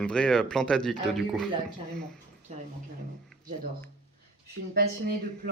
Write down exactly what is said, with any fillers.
Une vraie euh, plante addict ah, du oui, coup. Oui, là, carrément, carrément, carrément. J'adore. Je suis une passionnée de plantes.